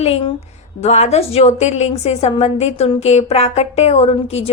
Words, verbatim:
लिंग द्वादश ज्योतिर्लिंग से संबंधित उनके प्राकट्य और उनकी जो